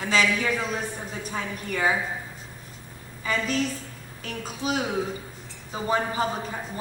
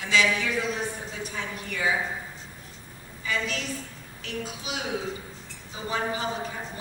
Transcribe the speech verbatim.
And then here's a list of the ten here. And these include the one public